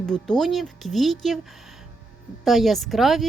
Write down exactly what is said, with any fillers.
бутонів, квітів та яскраві